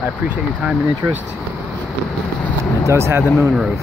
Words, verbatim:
I appreciate your time and interest. And it does have the moonroof.